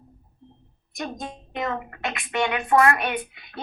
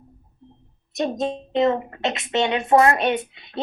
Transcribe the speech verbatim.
to do expanded form is